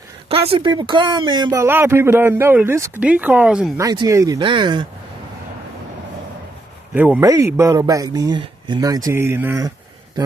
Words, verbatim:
Cause I see people come in, but a lot of people don't know that this these cars in nineteen eighty-nine, they were made better back then in nineteen eighty-nine.